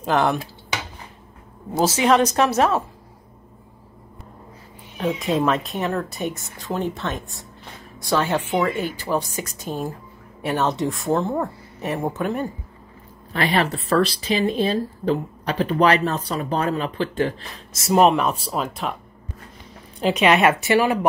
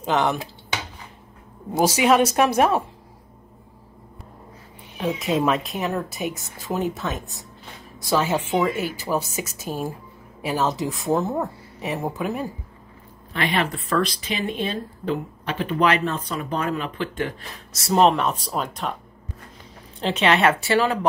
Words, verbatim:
um, we'll see how this comes out. Okay, my canner takes twenty pints. So I have four, eight, twelve, sixteen, and I'll do four more, and we'll put them in. I have the first ten in. The, I put the wide mouths on the bottom, and I'll put the small mouths on top. Okay, I have ten on the bottom.